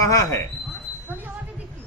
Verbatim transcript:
कहाँ है?